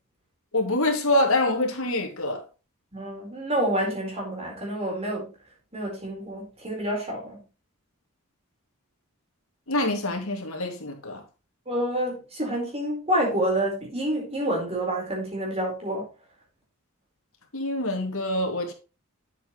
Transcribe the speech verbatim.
我不会说，但是我会唱粤语歌。嗯，那我完全唱不来，可能我没有没有听过，听的比较少吧。那你喜欢听什么类型的歌？我喜欢听外国的英英文歌吧，可能听的比较多。英文歌我